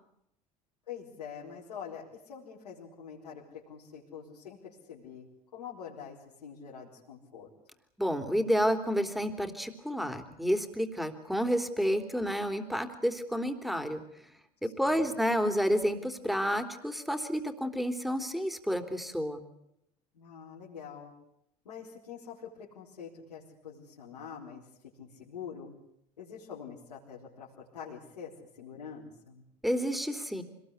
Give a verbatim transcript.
Pois é, mas olha, e se alguém faz um comentário preconceituoso sem perceber? Como abordar isso sem gerar desconforto? Bom, o ideal é conversar em particular e explicar com respeito, né, o impacto desse comentário. Depois, Certo. né, usar exemplos práticos facilita a compreensão sem expor a pessoa. Ah, legal. Mas se quem sofre o preconceito quer se posicionar, mas fica inseguro, existe alguma estratégia para fortalecer essa segurança? Existe sim.